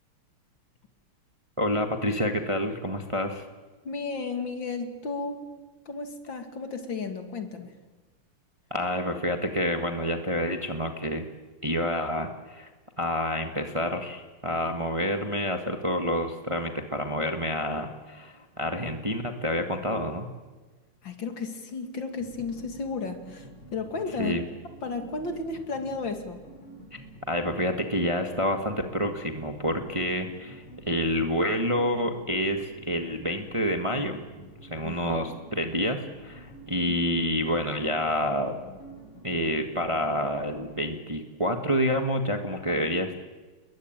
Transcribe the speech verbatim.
Hola Patricia, ¿qué tal? ¿Cómo estás? Bien, Miguel, ¿tú cómo estás? ¿Cómo te está yendo? Cuéntame. Ay, pues fíjate que, bueno, ya te había dicho, ¿no? Que iba a, a empezar a moverme, a hacer todos los trámites para moverme a, a Argentina, te había contado, ¿no? Ay, creo que sí, creo que sí, no estoy segura. Pero cuéntame, Sí. ¿para cuándo tienes planeado eso? Ay, pues fíjate que ya está bastante próximo porque el vuelo es el veinte de mayo, o sea, en Ajá. unos tres días. Y bueno, ya eh, para el veinticuatro, digamos, ya como que debería